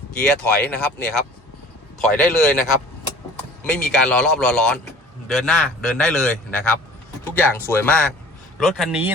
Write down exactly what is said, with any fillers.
เกียร์ถอยนะครับเนี่ยครับถอยได้เลยนะครับไม่มีการรอรอบรอร้อนเดินหน้าเดินได้เลยนะครับทุกอย่างสวยมากรถคันนี้